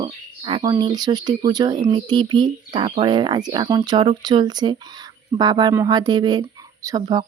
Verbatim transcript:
এখন নীলষষ্ঠী পুজো এমনিতেই ভিড়, তারপরে আজ এখন চড়ক চলছে বাবার মহাদেবের, সব ভক্ত